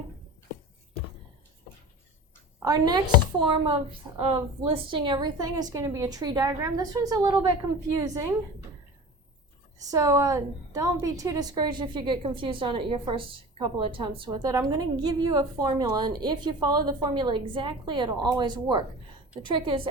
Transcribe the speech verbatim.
Our next form of, of listing everything is going to be a tree diagram. This one's a little bit confusing, so uh, don't be too discouraged if you get confused on it your first couple attempts with it. I'm going to give you a formula, and if you follow the formula exactly, it'll always work. The trick is